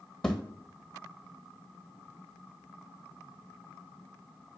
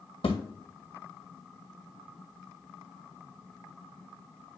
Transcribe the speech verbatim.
(no speech)